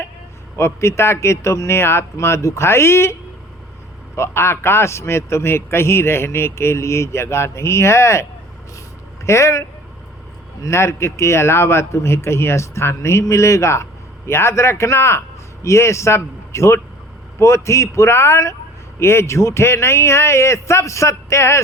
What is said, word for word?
और पिता के तुमने आत्मा दुखाई तो आकाश में तुम्हें कहीं रहने के लिए जगह नहीं है, फिर नरक के अलावा तुम्हें कहीं स्थान नहीं मिलेगा। याद रखना, ये सब झूठ पोथी पुराण ये झूठे नहीं हैं, ये सब सत्य है,